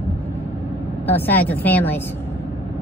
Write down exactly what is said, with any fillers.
both sides with families.